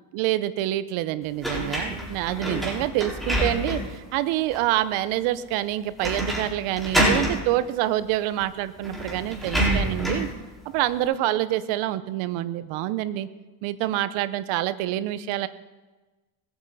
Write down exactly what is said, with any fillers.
లేదు తెలియట్లేదండి నిజంగా. న అది నిజంగా తెలుసుకుంటే అండి, అది ఆ మేనేజర్స్ కానీ, ఇంక పై అధికారులు గానీ, లేదంటే తోటి సహోద్యోగులు మాట్లాడుకున్నప్పుడు గానీ తెలిస్తేనండి, అప్పుడు అందరూ ఫాలో చేసేలా ఉంటుందేమో అండి. బావుందండి. మీతో మాట్లాడడం చాలా తెలియని విషయాల